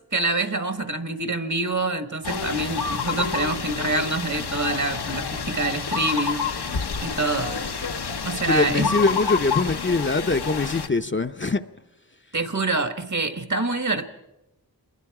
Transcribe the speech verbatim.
que a la vez la vamos a transmitir en vivo, entonces también nosotros tenemos que encargarnos de toda la logística del streaming y todo. O sea, Pero me es, sirve mucho que después me tires la data de cómo hiciste eso, ¿eh? Te juro, es que está muy divertido.